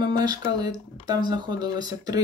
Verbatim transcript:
Ми мешкали, там знаходилося три